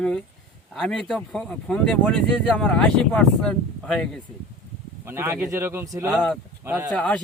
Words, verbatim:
আমি তো ফোন দিয়ে বলেছি যে আমার আশি পার্সেন্ট হয়ে গেছে, মানে আগে যেরকম ছিল আচ্ছা আশি